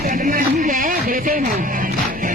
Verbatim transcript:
Terima kasih ya, bersama.